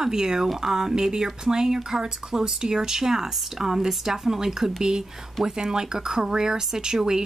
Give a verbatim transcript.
of you, um, maybe you're playing your cards close to your chest. Um, this definitely could be within like a career situation.